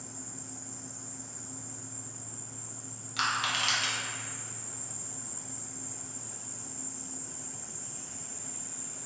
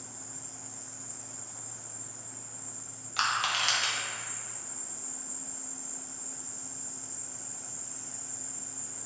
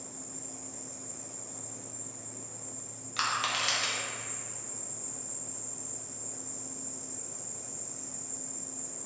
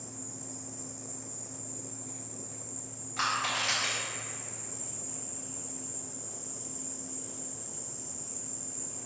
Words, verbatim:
(no speech)